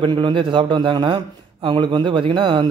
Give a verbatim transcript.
பெண்கள் வந்து இதை சாப்பிட்டு வந்தாங்கன்னா அவங்களுக்கு வந்து பார்த்திங்கன்னா